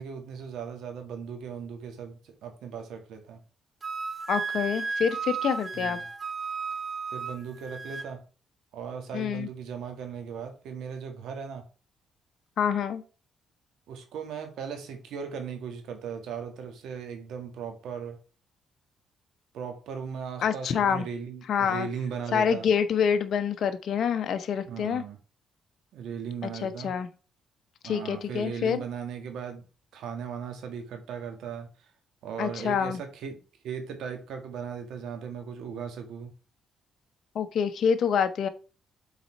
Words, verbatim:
कि उतने से ज़्यादा से ज़्यादा बंदूकें-वंदूकें सब च अपने पास रख लेता। ओके, फिर फिर क्या करते हुँ। आप? फिर बंदूकें रख लेता और सारी हुँ। बंदूकें जमा करने के बाद फिर मेरा जो घर है ना हाँ, हाँ। उसको मैं पहले सिक्योर करने की कोशिश करता था चारों तरफ से एकदम प्रॉपर प्रॉपर वो मैं आस-पास अच्छा, एकदम रेलिंग हाँ, रेलिंग बना सारे देता। गेट-वेट बंद करके ना ऐसे रखते हाँ, हैं ना? हाँ, रेलिंग बना अच्छा, देता। अच्छा। ठीक है, हाँ, ठीक फिर है, रेलिंग फिर? बनाने के बाद खाना-वाना सब इकट्ठा करता और अच्छा। एक ऐसा खे खेत टाइप का बना देता जहाँ पे मैं कुछ उगा सकूँ। ओके, खेत उगाते हैं।